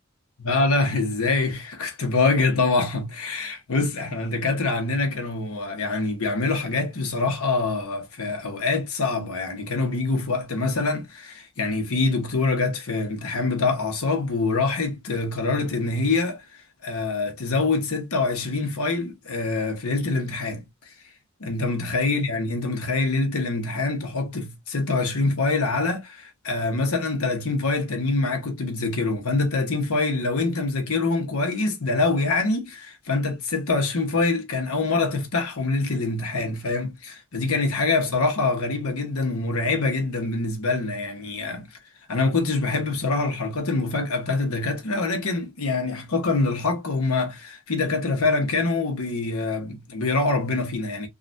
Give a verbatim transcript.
لا لا ازاي كنت بواجه طبعا. بص احنا الدكاترة عندنا كانوا يعني بيعملوا حاجات بصراحة في اوقات صعبة، يعني كانوا بيجوا في وقت مثلا. يعني في دكتورة جت في امتحان بتاع اعصاب وراحت قررت ان هي آه، تزود ستة وعشرين فايل آه، في ليلة الامتحان. انت متخيل؟ يعني انت متخيل ليلة الامتحان تحط في ستة وعشرين فايل على آه مثلا تلاتين فايل تانيين معاك كنت بتذاكرهم؟ فانت تلاتين فايل لو انت مذاكرهم كويس ده لو يعني، فانت ال ستة وعشرين فايل كان اول مرة تفتحهم ليلة الامتحان، فاهم؟ فدي كانت حاجة بصراحة غريبة جدا ومرعبة جدا بالنسبة لنا يعني. آه، انا ما كنتش بحب بصراحة الحركات المفاجئة بتاعت الدكاترة، ولكن يعني احقاقا للحق هم في دكاترة فعلا كانوا بي بيراعوا ربنا فينا يعني.